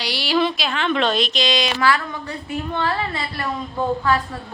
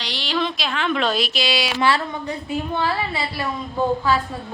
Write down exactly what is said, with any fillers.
એ હું કે સાંભળો એ કે મારું મગજ ધીમું હાલે ને એટલે હું બહુ ફાસ્ટ નથી